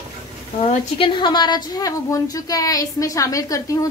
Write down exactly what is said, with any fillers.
Chicken हमारा जो है वो भून चुका है। इसमें शामिल करती हूँ